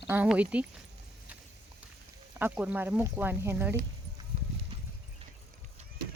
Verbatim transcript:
આ હોય તી આકોર મારે મૂકવાની હે નળી